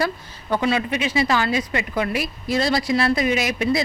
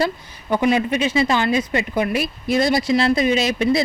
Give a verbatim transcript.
ఒక నోటిఫికేషన్ అయితే ఆన్ చేసి పెట్టుకోండి. ఈరోజు మా చిన్నంత వీడియో అయిపోయింది.